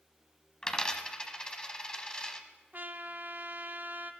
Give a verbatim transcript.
(no speech)